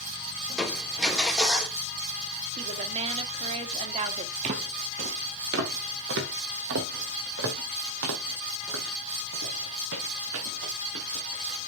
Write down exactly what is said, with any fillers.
He was a man of courage, undoubted.